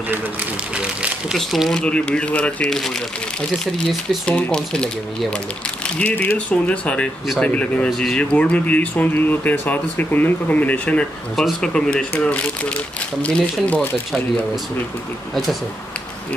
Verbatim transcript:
क्योंकि स्टोन और ये बीड्स वगैरह चेंज हो जाते हैं। अच्छा सर, ये इस पे स्टोन कौन से लगे हुए हैं? ये वाले ये रियल स्टोन है सारे जितने भी लगे हुए हैं जी। ये गोल्ड में भी यही स्टोन यूज होते हैं, साथ इसके कुंदन का कॉम्बिनेशन है, पल्स का कॉम्बिनेशन है, बहुत कॉम्बिनेशन बहुत अच्छा दिया हुआ है। बिल्कुल बिल्कुल। अच्छा सर,